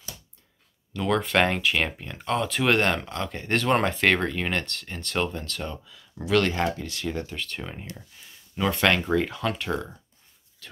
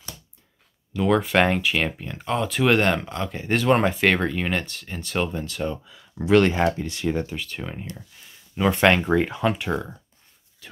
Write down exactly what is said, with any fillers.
Norfang Champion. Oh, two of them. Okay, this is one of my favorite units in Sylvan, so I'm really happy to see that there's two in here. Norfang Great Hunter. Two